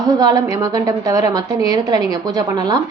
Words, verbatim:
ராகு காலம் யமகண்டம் தவிர மற்ற நேரத்தில் நீங்கள் பூஜை பண்ணலாம்.